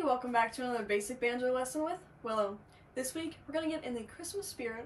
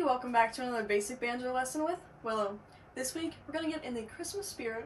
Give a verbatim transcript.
Welcome back to another basic banjo lesson with Willow. This week we're going to get in the Christmas spirit